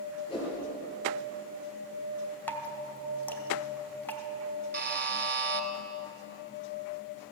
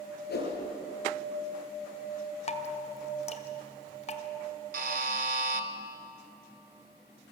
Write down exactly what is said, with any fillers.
(no speech)